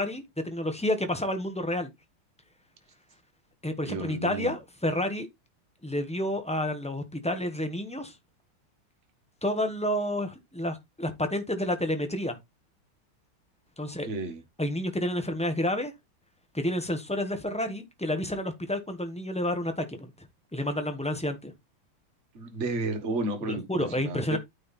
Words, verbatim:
de tecnología que pasaba al mundo real. Eh, por ejemplo, Dios en Italia, mío. Ferrari le dio a los hospitales de niños todas los, las, las patentes de la telemetría. Entonces, okay. hay niños que tienen enfermedades graves, que tienen sensores de Ferrari, que le avisan al hospital cuando el niño le va a dar un ataque, ponte, y le mandan la ambulancia antes. De verdad, oh, no, pero... Te juro, es impresionante.